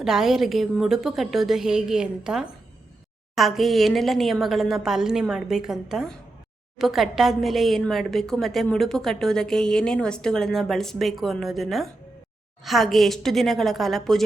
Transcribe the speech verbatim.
ರಾಯರಿಗೆ ಮುಡುಪು ಕಟ್ಟೋದು ಹೇಗೆ ಅಂತ, ಹಾಗೆ ಏನೆಲ್ಲ ನಿಯಮಗಳನ್ನು ಪಾಲನೆ ಮಾಡಬೇಕಂತ, ಮುಡುಪು ಕಟ್ಟಾದ್ಮೇಲೆ ಏನು ಮಾಡಬೇಕು ಮತ್ತು ಮುಡುಪು ಕಟ್ಟೋದಕ್ಕೆ ಏನೇನು ವಸ್ತುಗಳನ್ನು ಬಳಸಬೇಕು ಅನ್ನೋದನ್ನು, ಹಾಗೆ ಎಷ್ಟು ದಿನಗಳ ಕಾಲ ಪೂಜೆ